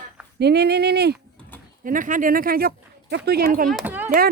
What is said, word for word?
นี่นี่นี่นี่นี่เดี๋ยวนะคะเดี๋ยวนะคะยกยกตู้เย็นก่อนเดี๋ยว